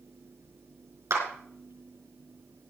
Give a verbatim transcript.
(no speech)